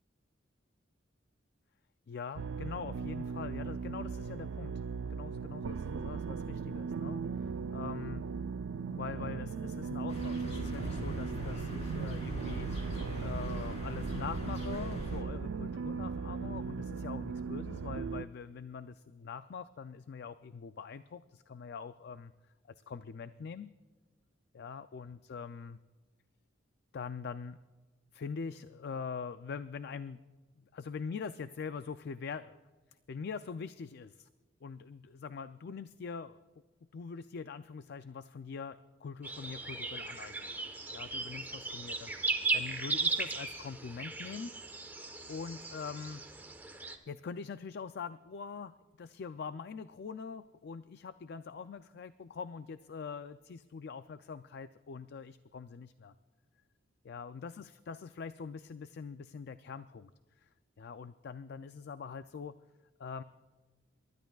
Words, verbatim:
Ja, genau, auf jeden Fall. Ja, das genau das ist ja der Punkt. Genau s genau so ist das, was richtig ist, ne? Ähm, weil weil es es ist 'n Austausch. Es ist ja nicht so, dass dass ich, äh, irgendwie, äh, alles nachmache, so eure Kultur nachahnung und das ist ja auch nix Böses, weil weil we wenn man das nachmacht, dann ist man ja auch irgendwo beeindruckt. Das kann man ja auch, ähm, als Kompliment nehmen, ja? Und, ähm, dann dann finde ich, äh, wenn wenn einem also, wenn mir das jetzt selber so viel wer wenn mir das so wichtig ist und und sage mal, du nimmst dir du würdest dir in Anführungszeichen was von dir Kultur von mir kulturell aneignen. Ja, du übernimmst was von mir, dann dann würde ich das als Kompliment nehmen und, ähm, jetzt könnte ich natürlich auch sagen: „Oh, das hier war meine Krone und ich habe die ganze Aufmerksamkeit bekommen und jetzt, äh, ziehst du die Aufmerksamkeit und, äh, ich bekomme sie nicht mehr.“ Ja, und das ist das ist vielleicht so 'n bisschen bisschen bisschen der Kernpunkt. Ja, und dann dann ist es aber halt so, ähm